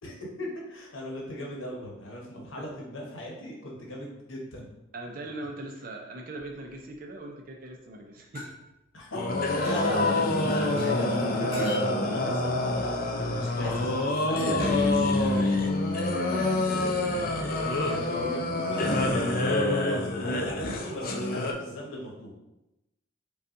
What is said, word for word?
انا كنت جامد قوي برضه، يعني انا في مرحله ما في حياتي كنت جامد جدا. انا متهيألي انا وانت لسه، انا كده بقيت نرجسي كده، وانت كده كده لسه نرجسي. مش حاسس بس ماشي ماشي. بص، هو انا انا بحس ان النرجسي بالذات بالمطلوب.